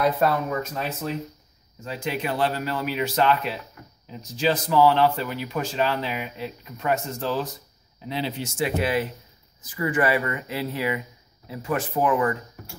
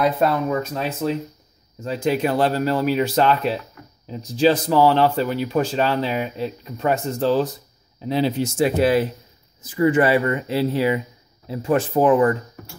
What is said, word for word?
I found works nicely is I take an eleven millimeter socket, and it's just small enough that when you push it on there, it compresses those. And then if you stick a screwdriver in here and push forward,